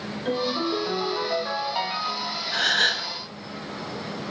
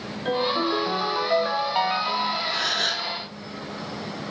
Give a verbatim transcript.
(no speech)